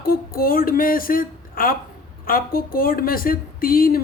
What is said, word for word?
आपको कोड में से आप आपको कोड में से तीन